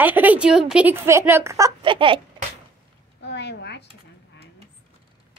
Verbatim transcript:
I heard you a big fan of Cuphead. Well, I watch it sometimes.